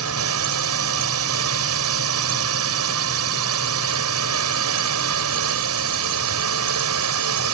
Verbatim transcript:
(no speech)